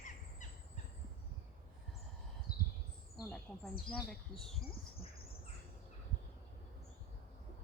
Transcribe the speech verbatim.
On accompagne bien avec le souffle.